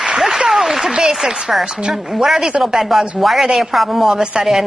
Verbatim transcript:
Let's go to basics first. Sure. What are these little bed bugs? Why are they a problem all of a sudden?